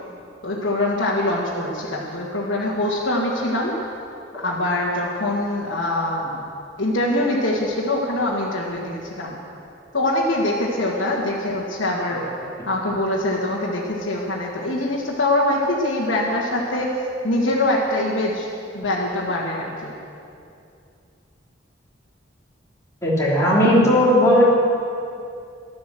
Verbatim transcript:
ওই প্রোগ্রামটা আমি লঞ্চ করেছিলাম। ওই প্রোগ্রামে হোস্টও আমি ছিলাম, আবার যখন ইন্টারভিউ নিতে এসেছিল ওখানেও আমি ইন্টারভিউ দিয়েছিলাম। তো অনেকেই দেখেছে ওটা, দেখে হচ্ছে আবার আমাকে বলেছে যে তোমাকে দেখেছি ওখানে। তো এই জিনিসটা তো আমরা হয় কি যে এই ব্র্যান্ডের সাথে নিজেরও একটা ইমেজ ভ্যালুটা বাড়ে আর কি। এটাই আমি তো